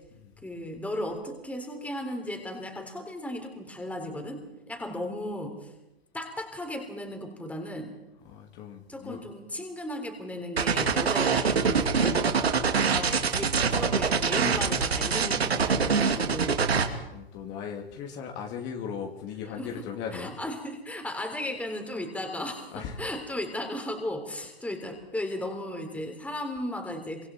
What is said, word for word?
그 너를 어떻게 소개하는지에 따라서 약간 첫인상이 조금 달라지거든? 약간 너무 딱딱하게 보내는 것보다는 아, 좀 조금 뭐... 좀 친근하게 보내는 게 또 나의 필살 아재 개그로 분위기 환기를 좀 해야 돼. 아니, 아재 개그는 좀 이따가 좀 이따가 하고 좀 이따 그 이제 너무 이제 사람마다 이제